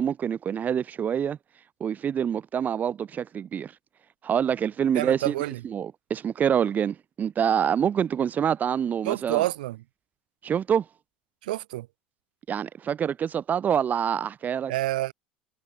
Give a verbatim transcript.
ممكن يكون هادف شوية ويفيد المجتمع برضه بشكل كبير. هقول لك الفيلم ده يا جامد، طب سيدي قول لي. اسمه اسمه كيرة والجن. انت ممكن تكون سمعت عنه شفته مثلا. اصلا. شفته؟ شفته. يعني فاكر القصة بتاعته ولا احكيها لك؟ آه